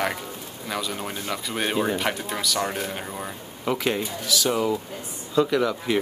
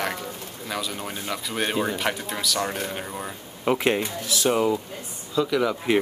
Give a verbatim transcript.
and that was annoying enough because we already yeah. piped it through and soldered it in everywhere. Okay, so hook it up here.